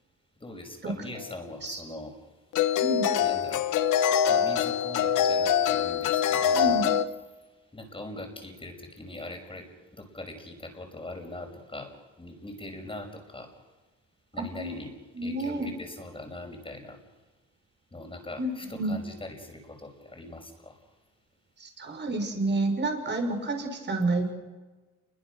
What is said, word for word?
どうですか、みえさんはそのなんだろう、民族音楽じゃなくてもいいんですけど、うん、なんか音楽聴いてるときにあれこれどっかで聞いたことあるなとか似てるなとか何々に影響を受けてそうだなみたいなのをなんかふと感じたりすることってありますか？そうですね。なんか今和樹さんが言